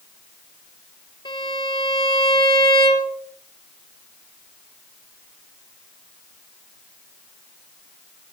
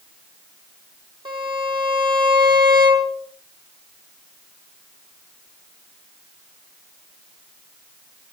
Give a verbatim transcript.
(no speech)